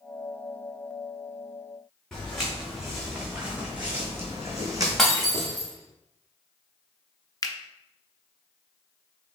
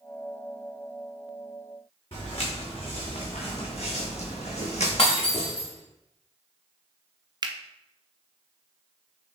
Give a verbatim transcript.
(no speech)